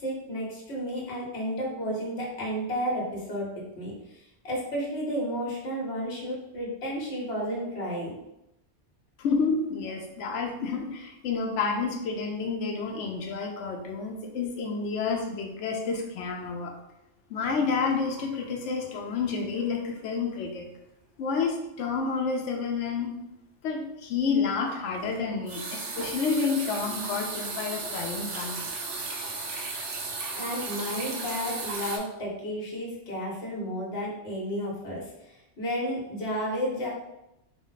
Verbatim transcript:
sit next to me and end up watching the entire episode with me, especially the emotional one. She would pretend she wasn't crying. Yes, that you know, parents pretending they don't enjoy cartoons is India's biggest scam ever. My dad used to criticize Tom and Jerry like a film critic. Why is Tom always the villain? But he laughed harder than me, especially when Tom got hit by a flying car. And my dad loved Takeshi's castle more than any of us. When Javed